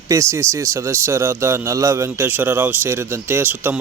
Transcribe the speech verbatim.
KPCC ಸದಸ್ಯರಾದ ನಲ್ಲಾ ವೆಂಕಟೇಶ್ವರರಾವ್ ಸೇರಿದಂತೆ ಸುತ್ತಮುತ್ತ